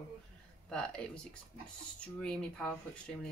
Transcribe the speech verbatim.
but it was ex extremely powerful, extremely